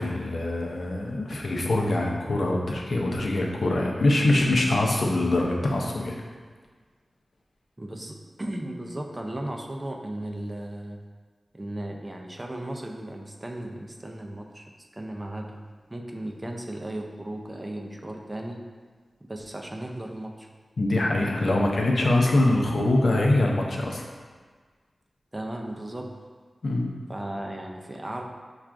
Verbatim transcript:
ال- في الفرجة على الكورة والتشجيع وتشجيع الكورة، يعني مش مش مش تعصب لدرجة تعصب يعني. بس بالظبط اللي انا اقصده ان ال ان يعني الشعب المصري بيبقى مستني مستني الماتش، مستني ميعاده، ممكن يكنسل اي خروج اي مشوار تاني بس عشان يحضر الماتش. دي حقيقة، لو ما كانتش أصلا الخروجة هي الماتش أصلا. تمام بالظبط. مم. فيعني في